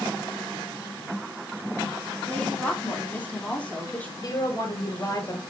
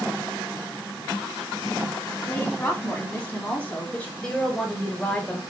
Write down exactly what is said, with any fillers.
Throckmorton missed him also, but the Earl wanted me to ride, but